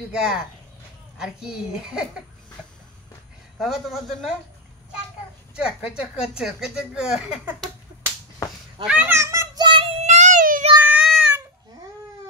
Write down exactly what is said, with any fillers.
আর কি বাবা তোমার জন্য চকো চকো চকো চকো আমার জন্য